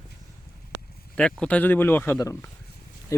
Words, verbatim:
এক কথায় যদি বলি অসাধারণ। এই